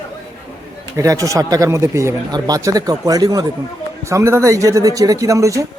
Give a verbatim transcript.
এটা একশো ষাট টাকার মধ্যে পেয়ে যাবেন। আর বাচ্চাদের কোয়ালিটিগুলো দেখুন সামনে দাদা, এই যেটা দেখছি এটা কী দাম রয়েছে?